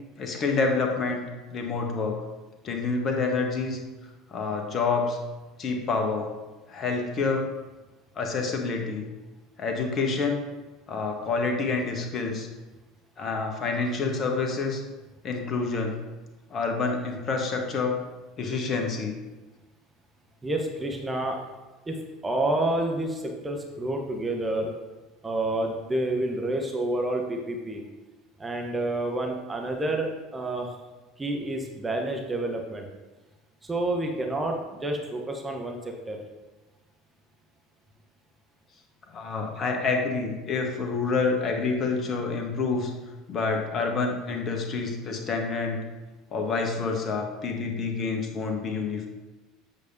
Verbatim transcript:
skill development, remote work, renewable energies, uh, jobs, cheap power, healthcare, accessibility, education, uh, quality and skills, uh, financial services, inclusion, urban infrastructure, efficiency. Yes, Krishna, if all these sectors grow together, uh, they will raise overall P P P. And uh, one another uh, key is balanced development. So we cannot just focus on one sector. Uh, I agree if rural agriculture improves but urban industries stagnant or vice versa, P P P gains won't be uniform.